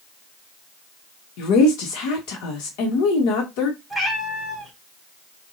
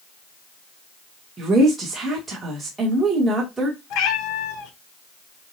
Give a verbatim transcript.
He raised his hat to us, and we knocked their